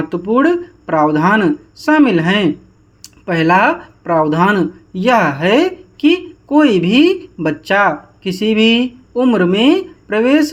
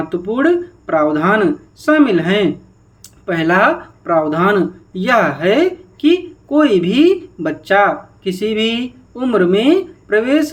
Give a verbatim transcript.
महत्वपूर्ण प्रावधान शामिल हैं। पहला प्रावधान यह है कि कोई भी बच्चा किसी भी उम्र में प्रवेश